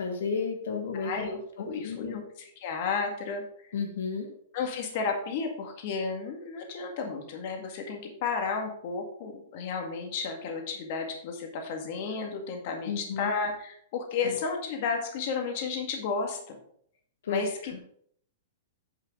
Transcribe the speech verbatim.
Fazer, então Ah, aumentar eu um fui, fui pouquinho. no psiquiatra. Não fiz terapia, porque não não adianta muito, né, você tem que parar um pouco, realmente, aquela atividade que você está fazendo, tentar Uhum. meditar, porque É. são atividades que geralmente a gente gosta, Pois mas que é.